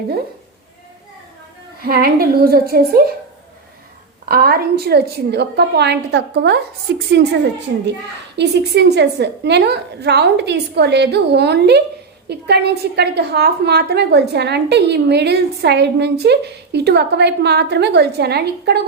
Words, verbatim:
Hand loose వచ్చేసి ఆరు ఇంచులు వచ్చింది, ఒక్క పాయింట్ తక్కువ సిక్స్ ఇంచెస్ వచ్చింది. ఈ సిక్స్ ఇంచెస్ నేను రౌండ్ తీసుకోలేదు, ఓన్లీ ఇక్కడి నుంచి ఇక్కడికి హాఫ్ మాత్రమే కొలిచాను. అంటే ఈ మిడిల్ సైడ్ నుంచి ఇటు ఒకవైపు మాత్రమే కొలిచాను. అండ్ ఇక్కడ